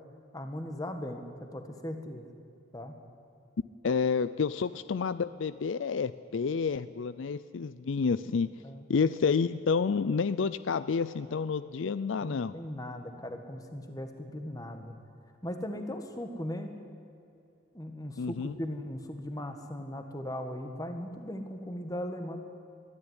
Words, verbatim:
harmonizar bem, você pode ter certeza, tá? É, o que eu sou acostumado a beber é pérgola, né? Esses vinhos assim. É. Esse aí, então, nem dor de cabeça, então, no outro dia não dá, não. Não tem nada, cara, como se não tivesse bebido nada. Mas também tem um suco, né? Um, um, suco, uhum. de, um suco de maçã natural aí, vai muito bem com comida alemã.